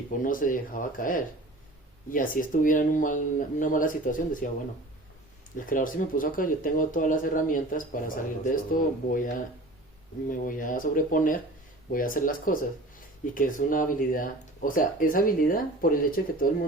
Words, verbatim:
tipo no se dejaba caer. Y así estuviera en un mal, una mala situación, decía, bueno, el creador si me puso acá, yo tengo todas las herramientas para bueno, salir de esto, voy a, me voy a sobreponer, voy a hacer las cosas. Y que es una habilidad, o sea, esa habilidad por el hecho de que todo el mundo